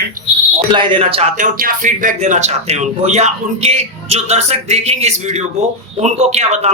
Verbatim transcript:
reply देना चाहते हैं और क्या फीडबैक देना चाहते हैं उनको, या उनके जो दर्शक देखेंगे इस वीडियो को उनको क्या बताना